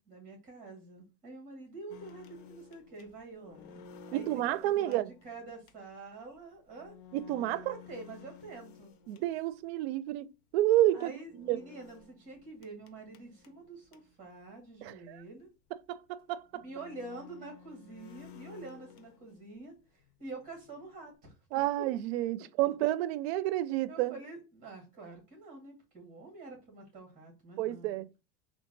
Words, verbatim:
da minha casa. Aí meu marido, eu não sei o que, vai eu. E tu mata, amiga? De cada sala. Hã? E tu mata? Eu matei, mas eu tento. Deus me livre. Ui, que aí, que... menina, você tinha que ver meu marido em cima do sofá, de joelho, me olhando na cozinha, me olhando assim na cozinha, e eu caçando o rato. Ai, gente, contando ninguém acredita. Eu falei, ah, claro que não, né? Porque o homem era para matar o rato, mas pois não. É.